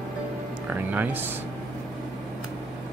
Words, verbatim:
Very nice.